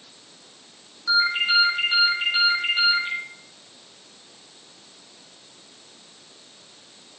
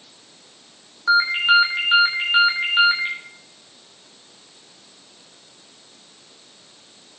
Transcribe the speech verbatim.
(no speech)